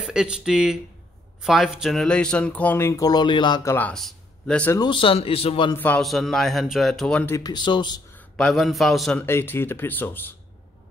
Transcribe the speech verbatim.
F H D five generation Corning Gorilla Glass. Resolution is one thousand nine hundred twenty pixels by one thousand eighty pixels.